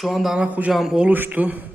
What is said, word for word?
Şu anda ana kucağım oluştu.